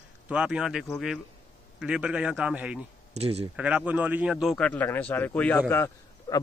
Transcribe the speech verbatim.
तो आप यहाँ देखोगे लेबर का यहाँ काम है ही नहीं। जी जी। अगर आपको नॉलेज यहाँ दो कट लगने सारे, कोई आपका